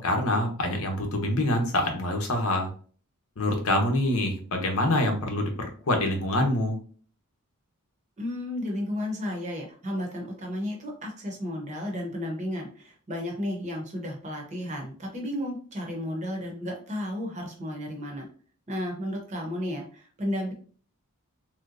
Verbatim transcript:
karena banyak yang butuh bimbingan saat mulai usaha. Menurut kamu nih, bagian mana yang perlu diperkuat di lingkunganmu? Hmm, di lingkungan saya ya, hambatan utamanya itu akses modal dan pendampingan. Banyak nih yang sudah pelatihan, tapi bingung cari modal dan nggak tahu harus mulai dari mana. Nah, menurut kamu nih ya, pendamping